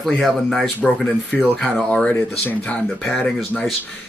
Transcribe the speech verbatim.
Definitely have a nice broken in feel kind of already at the same time. The padding is nice